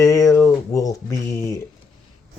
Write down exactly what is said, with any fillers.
will be